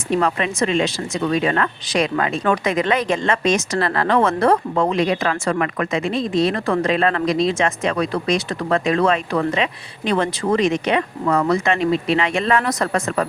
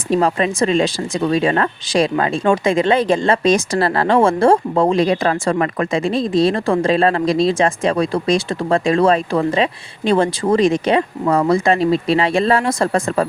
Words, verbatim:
ನಿಮ್ಮ ಫ್ರೆಂಡ್ಸ್ ರಿಲೇಷನ್ಸ್ಗೂ ವಿಡಿಯೋನ ಶೇರ್ ಮಾಡಿ. ನೋಡ್ತಾ ಇದ್ದೀರಲ್ಲ, ಈಗೆಲ್ಲ ಪೇಸ್ಟನ್ನ ನಾನು ಒಂದು ಬೌಲಿಗೆ ಟ್ರಾನ್ಸ್ಫರ್ ಮಾಡ್ಕೊಳ್ತಾ ಇದ್ದೀನಿ. ಇದೇನು ತೊಂದರೆ ಇಲ್ಲ, ನಮಗೆ ನೀರು ಜಾಸ್ತಿ ಆಗೋಯ್ತು, ಪೇಸ್ಟ್ ತುಂಬ ತೆಳುವಾಯಿತು ಅಂದರೆ ನೀವು ಒಂಚೂರು ಇದಕ್ಕೆ ಮುಲ್ತಾನಿ ಮಿಟ್ಟಿನ ಎಲ್ಲನೂ ಸ್ವಲ್ಪ ಸ್ವಲ್ಪ